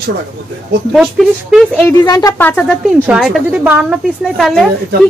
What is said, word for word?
বত্রিশ পিস এই ডিজাইনটা পাঁচ হাজার তিনশো, আর এটা যদি বাউন্ন পিস নেই তাহলে